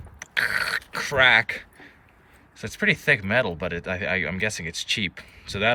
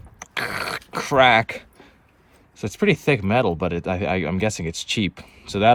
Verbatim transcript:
crack. So it's pretty thick metal, but it, I, I, I'm guessing it's cheap. So that